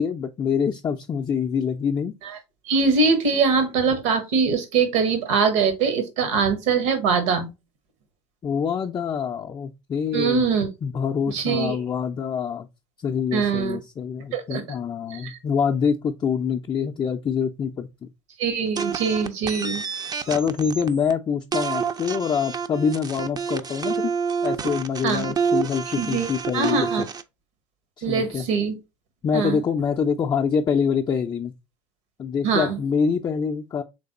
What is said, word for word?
ये, बट मेरे हिसाब से मुझे इजी लगी नहीं। इजी थी, आप मतलब काफी उसके करीब आ गए थे। इसका आंसर है वादा। वादा। ओके। हम्म। भरोसा। जी। वादा। सही है, सही है, हाँ। सही है। हाँ, वादे को तोड़ने के लिए हथियार की जरूरत नहीं पड़ती। जी जी जी। चलो ठीक है, मैं पूछता हूँ आपसे, और आपका भी मैं वार्म अप करता हूँ ना फिर, ऐसे मजेदार हाँ सी हल्की जी। फुल्की हाँ हाँ पहेलियों हाँ। से। ठीक लेट्स है। सी। मैं तो हाँ देखो मैं तो देखो हार गया पहली वाली पहेली में। अब देखते हैं आप हाँ। मेरी पहले का